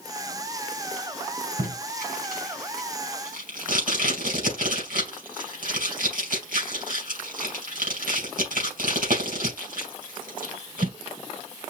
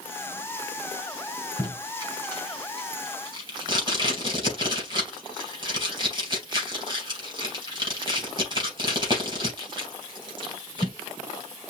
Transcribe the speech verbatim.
(no speech)